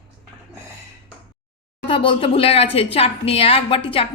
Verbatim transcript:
কথা বলতে ভুলে গেছে, চাটনি এক বাটি চাটনি